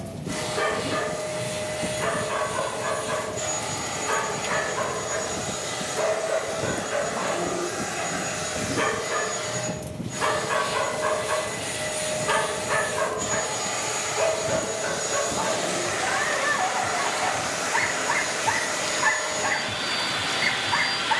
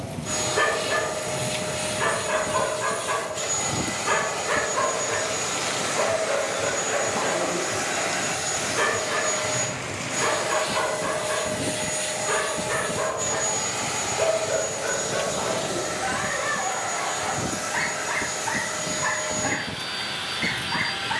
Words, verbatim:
(no speech)